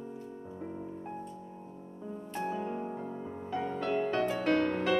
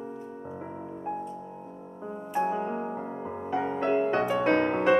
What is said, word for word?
(no speech)